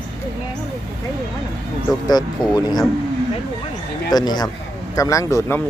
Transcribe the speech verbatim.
ลูกตัวผูนี่ครับตัวนี้ครับกำลังดูดนม